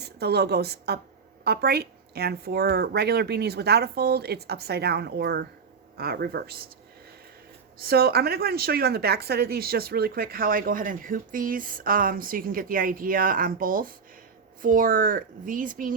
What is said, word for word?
the logo's up upright, and for regular beanies without a fold, it's upside down or uh, reversed. So I'm going to go ahead and show you on the back side of these just really quick how I go ahead and hoop these, um, so you can get the idea on both. For these beanies,